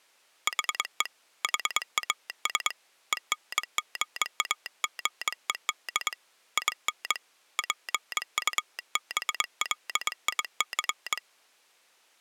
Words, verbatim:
(no speech)